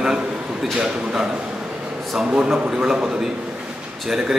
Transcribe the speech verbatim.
കൂട്ടിച്ചേർത്തുകൊണ്ടാണ് സമ്പൂർണ്ണ കുടിവെള്ള പദ്ധതി ചേലക്കര